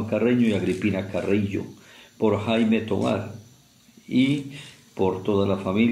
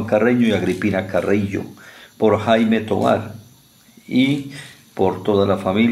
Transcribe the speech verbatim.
Carreño y Agripina Carrillo, por Jaime Tovar y por toda la familia.